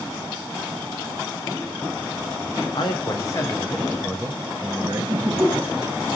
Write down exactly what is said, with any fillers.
Ah, il fuorisede, non me lo ricordo. Non